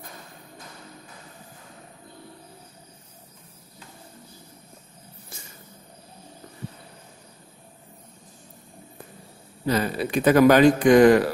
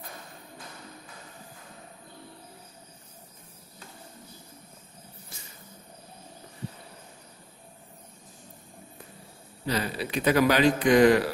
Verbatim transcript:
Nah, kita kembali ke